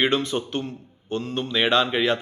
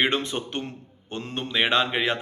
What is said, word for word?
വീടും സ്വത്തും ഒന്നും നേടാൻ കഴിയാത്ത